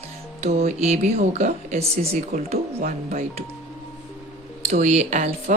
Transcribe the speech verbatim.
तो ये भी होगा S is equal to one by two. तो ये अल्फा